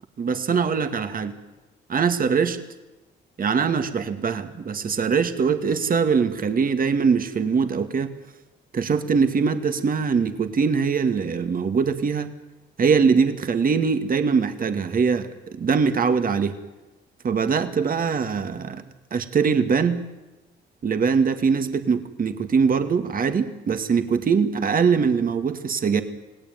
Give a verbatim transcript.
بس انا اقول لك على حاجه. انا سرشت، يعني انا مش بحبها، بس سرشت قلت ايه السبب اللي مخليني دايما مش في المود او كده. اكتشفت ان في ماده اسمها النيكوتين هي اللي موجوده فيها، هي اللي دي بتخليني دايما محتاجها، هي دم اتعود عليها. فبدات بقى اشتري البان. اللبان ده فيه نسبة نيك- نيكوتين برضو عادي، بس نيكوتين أقل من اللي موجود في السجاير.